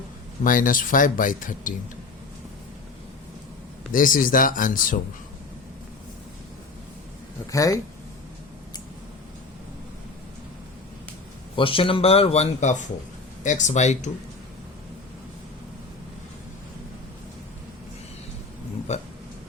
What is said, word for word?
minus five by thirteen. This is the answer. Okay. Question number one का four. X by two.